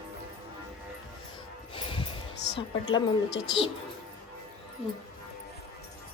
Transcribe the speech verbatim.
सापडला मम्मीच्या चष्मा.